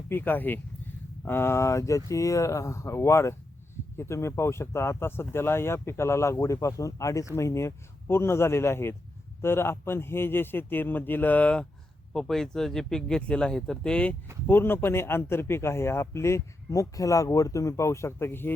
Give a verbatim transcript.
पीक आहे ज्याची वाढ ही तुम्ही पाहू शकता. आता सध्याला या पिकाला लागवडीपासून अडीच महिने पूर्ण झालेले आहेत. तर आपण हे जे शेतीमधील पपईचं जे पीक घेतलेलं आहे तर ते पूर्णपणे आंतरपीक आहे. आपली मुख्य लागवड तुम्ही पाहू शकता की हे